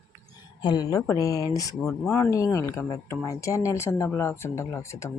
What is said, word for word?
Hello friends, good morning, welcome back to my channel Sandhya blog. সন্ধ্যা ব্লগসে তোমরা